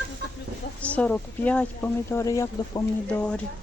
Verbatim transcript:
сорок п'ять помідори, як до помідорів.